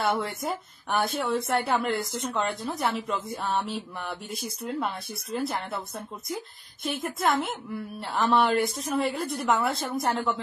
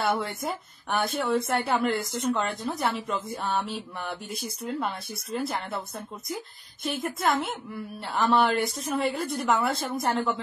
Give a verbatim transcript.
হয়েছে সেই ওয়েবসাইটে আমরা রেজিস্ট্রেশন করার জন্য যে আমি আমি বিদেশি স্টুডেন্ট বাংলাদেশি স্টুডেন্ট চায়নাতে অবস্থান করছি, সেই ক্ষেত্রে আমি আমার রেজিস্ট্রেশন হয়ে গেলে যদি বাংলাদেশ এবং চায়না